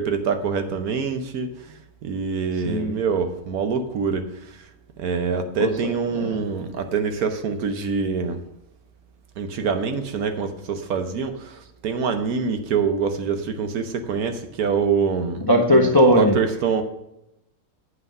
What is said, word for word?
interpretar corretamente e, Sim. meu, uma loucura. É, até Nossa. tem um, até nesse assunto de antigamente, né, como as pessoas faziam, tem um anime que eu gosto de assistir, que eu não sei se você conhece, que é o doutor Stone. doutor Stone.